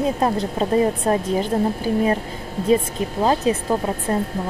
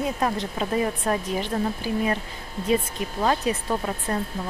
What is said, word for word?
И также продается одежда, например, детские платья стопроцентного